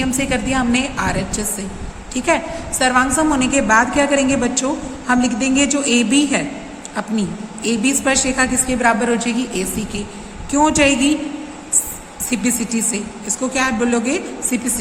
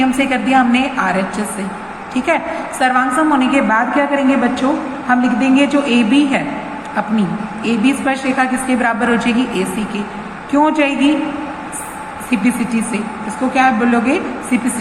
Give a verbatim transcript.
हमसे कर दिया हमने आर एच एस से, ठीक है। सर्वांग सम होने के बाद क्या करेंगे बच्चों, हम लिख देंगे जो ए बी है अपनी, ए बी स्पर्श रेखा किसके बराबर हो जाएगी, ए सी के। क्यों हो जाएगी, सिपिसिटी से, इसको क्या बोलोगे, सिपिसिटी।